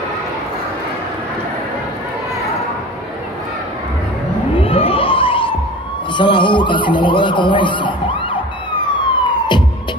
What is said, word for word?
Pasa la boca si no lo ves con esa.